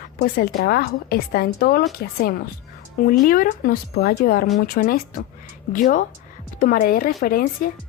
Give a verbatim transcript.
pues el trabajo está en todo lo que hacemos. Un libro nos puede ayudar mucho en esto. Yo tomaré de referencia